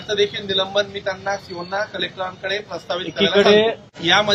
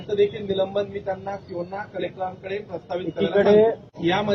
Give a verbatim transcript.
देखील निलंबन मी त्यांना सीओना कलेक्टरांकडे प्रस्तावित करायला सांगतो. या